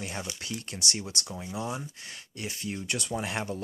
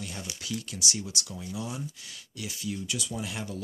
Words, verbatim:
have a peek and see what's going on. If you just want to have a look